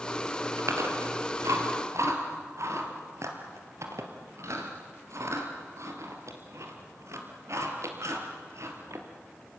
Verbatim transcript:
(no speech)